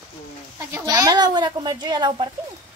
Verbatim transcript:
Ya me la voy a comer, yo ya la voy a partir.